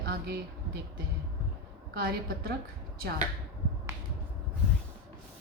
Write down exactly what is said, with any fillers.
आगे देखते हैं कार्यपत्रक चार।